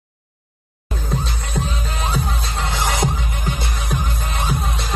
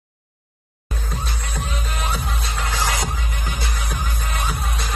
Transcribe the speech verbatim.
(no speech)